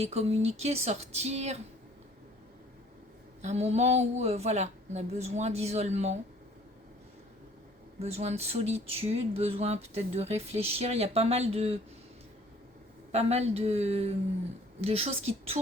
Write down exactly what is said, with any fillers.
communiquer, sortir. Un moment où, euh, voilà, on a besoin d'isolement, besoin de solitude, besoin peut-être de réfléchir. Il y a pas mal de, pas mal de, de choses qui tournent